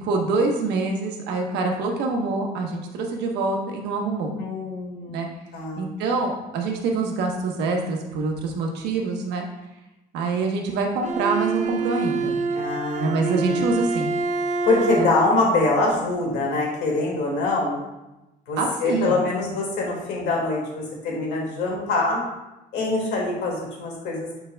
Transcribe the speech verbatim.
Ficou dois meses, aí o cara falou que arrumou, a gente trouxe de volta e não arrumou, né. Hum, tá. Então, a gente teve uns gastos extras por outros motivos, né, aí a gente vai comprar, mas não comprou ainda, né, Ah, mas a gente usa sim. porque dá uma bela ajuda, né, querendo ou não, você pelo Assim. menos você no fim da noite, você termina de jantar, enche ali com as últimas coisas